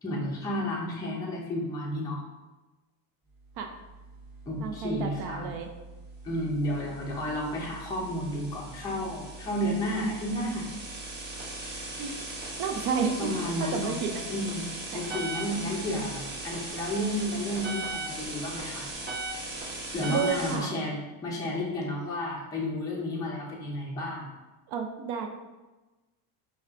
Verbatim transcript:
เหมือนฆ่าล้างแค้นอะไรฟิลประมาณนี้เนาะค่ะโอเคบางแคนจ๋าค่ะๆเลยอืมเดี๋ยวเดี๋ยวเดี๋ยวออยลองไปหาข้อมูลดูก่อนเข้าเข้าเดือนหน้าอาทิตย์หน้าน่าใช่ประมาณถ้านั้นเนาะจะไม่ผิดอืมโอเคงั้นงั้นเดี๋ยวอันแล้วเรื่องแล้วเรื่องที่ของจะดีบ้างไหมคะเดี๋ยวรอบหน้าเรามาแชร์มาแชร์ลิงก์กันเนาะว่าไปดูเรื่องนี้มาแล้วเป็นยังไงบ้างเออได้